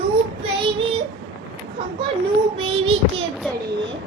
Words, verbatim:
new baby हमको new baby chip करेंगे